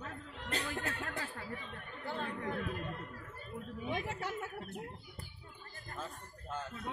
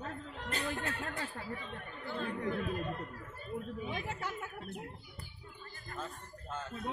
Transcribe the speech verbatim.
ওই যে কান্না করছে।